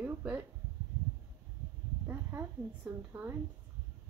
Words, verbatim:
but that happens sometimes.